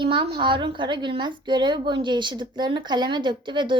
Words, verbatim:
İmam Harun Karagülmez görevi boyunca yaşadıklarını kaleme döktü ve